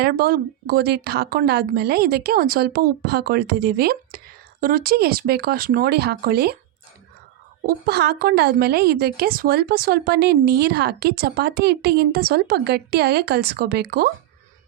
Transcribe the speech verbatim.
ಎರಡು ಬೌಲ್ ಗೋಧಿ ಹಿಟ್ಟು ಹಾಕ್ಕೊಂಡಾದ್ಮೇಲೆ ಇದಕ್ಕೆ ಒಂದು ಸ್ವಲ್ಪ ಉಪ್ಪು ಹಾಕ್ಕೊಳ್ತಿದ್ದೀವಿ. ರುಚಿಗೆ ಎಷ್ಟು ಬೇಕೋ ಅಷ್ಟು ನೋಡಿ ಹಾಕ್ಕೊಳ್ಳಿ. ಉಪ್ಪು ಹಾಕ್ಕೊಂಡಾದ್ಮೇಲೆ ಇದಕ್ಕೆ ಸ್ವಲ್ಪ ಸ್ವಲ್ಪನೇ ನೀರು ಹಾಕಿ ಚಪಾತಿ ಹಿಟ್ಟಿಗಿಂತ ಸ್ವಲ್ಪ ಗಟ್ಟಿಯಾಗಿ ಕಲಿಸ್ಕೋಬೇಕು.